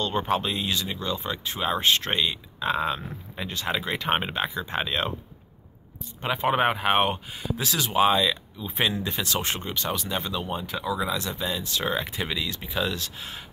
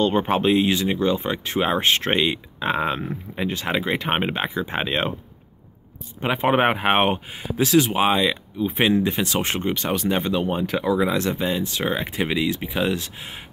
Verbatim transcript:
We're probably using the grill for like two hours straight um, and just had a great time in the backyard patio. But I thought about how this is why within different social groups I was never the one to organize events or activities, because